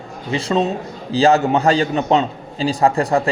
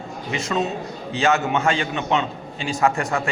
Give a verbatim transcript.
વિષ્ણુ યાગ મહાયજ્ઞ પણ એની સાથે સાથે